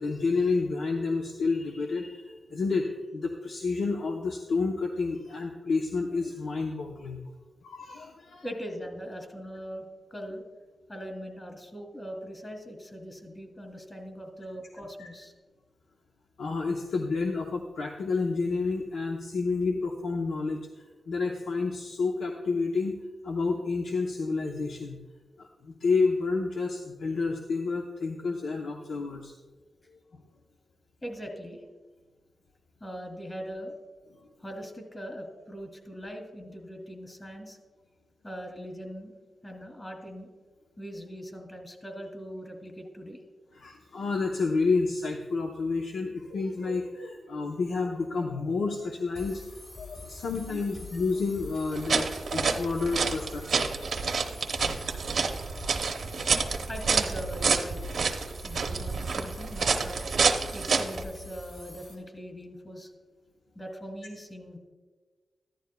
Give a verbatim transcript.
The engineering behind them is still debated, isn't it? The precision of the stone cutting and placement is mind boggling. It is, and the astronomical alignment are so uh, precise, it suggests a deep understanding of the cosmos. Uh, it's the blend of a practical engineering and seemingly profound knowledge that I find so captivating about ancient civilization. Uh, They weren't just builders, they were thinkers and observers. Exactly. Uh, they had a holistic uh, approach to life, integrating science, uh, religion, and art in ways we sometimes struggle to replicate today. Ah, that's a really insightful observation. It feels like uh, we have become more specialized, sometimes losing uh, that broader perspective. I think uh, you're right. It's not discouraging, but uh, experiences uh, definitely reinforce that for me. Seeing